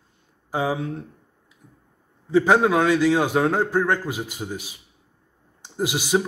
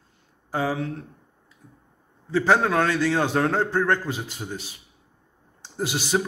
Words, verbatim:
Um, dependent on anything else, there are no prerequisites for this. There's a simple